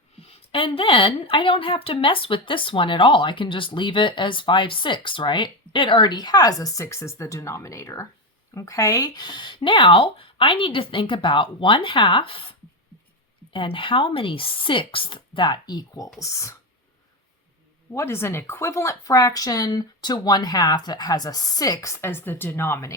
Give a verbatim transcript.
And then I don't have to mess with this one at all. I can just leave it as five, six, right? It already has a six as the denominator. Okay, now I need to think about one half and how many sixths that equals. What is an equivalent fraction to one half that has a sixth as the denominator?